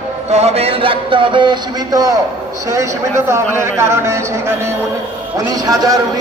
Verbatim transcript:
তহবিল রাখতে হবে সীমিত, সেই সীমিত তহবিলের কারণে সেখানে উনিশ হাজার